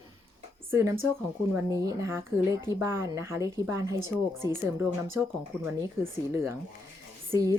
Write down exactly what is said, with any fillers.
สื่อนำโชคของคุณวันนี้นะคะคือเลขที่บ้านนะคะเลขที่บ้านให้โชคสีเสริมดวงนำโชคของคุณวันนี้คือสีเหลืองสี